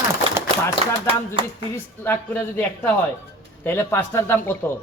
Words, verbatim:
পাঁচটার দাম যদি তিরিশ লাখ করে যদি একটা হয় তাহলে পাঁচটার দাম কত?